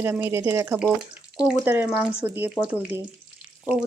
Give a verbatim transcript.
আমি রেঁধে দেখাবো কবুতরের মাংস দিয়ে, পটল দিয়ে।